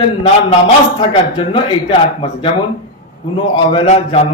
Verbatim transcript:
না নামাজ থাকার জন্য এইটা এক মাস। যেমন কোনো অবেলা জানো